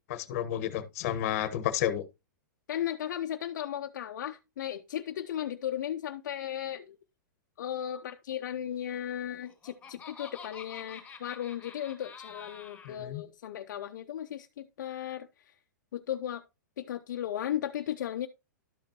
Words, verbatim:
pas Bromo gitu sama Tumpak Sewu. Kan kakak misalkan kalau mau ke kawah naik jeep itu cuma diturunin sampai uh, parkirannya jeep-jeep itu depannya warung. Jadi untuk jalan ke Mm-mm. sampai kawahnya itu masih sekitar butuh waktu tiga kiloan, tapi itu jalannya